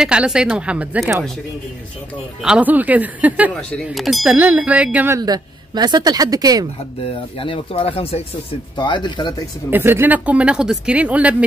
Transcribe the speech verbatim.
على سيدنا محمد. ازيك يا عمر؟ مئتين وعشرين جنيه السلطه وبركاته على طول كده. مئتين وعشرين جنيه. استنى لنا بقى الجمال ده. مقاسات لحد كام؟ لحد يعني مكتوب عليها خمسة اكس وستة تعادل ثلاثة اكس في المسافه. افرد لنا الكم ناخد سكرين. قلنا ب